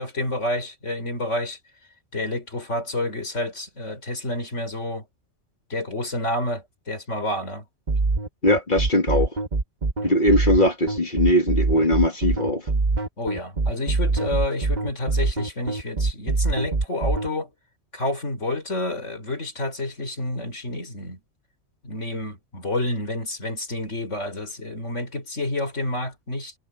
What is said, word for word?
auf dem Bereich, äh, in dem Bereich der Elektrofahrzeuge ist halt äh, Tesla nicht mehr so der große Name, der es mal war, ne? Ja, das stimmt auch. Wie du eben schon sagtest, die Chinesen, die holen da massiv auf. Oh ja, also ich würde äh, ich würde mir tatsächlich, wenn ich jetzt, jetzt ein Elektroauto kaufen wollte, äh, würde ich tatsächlich einen, einen Chinesen nehmen wollen, wenn es wenn es den gäbe. Also es, im Moment gibt es hier, hier auf dem Markt nicht.